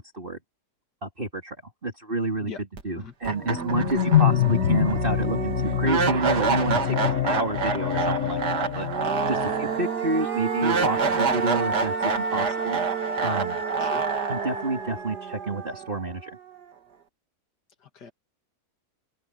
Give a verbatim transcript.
what's the word? A paper trail. That's really, really yep. good to do. And as much as you possibly can without it looking too crazy. You don't want to take like an hour video or something like that, but just a few pictures, maybe a box of video if that's even possible. Um, and definitely, definitely check in with that store manager. Okay.